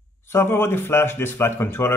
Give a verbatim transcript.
So I've already flashed this flight controller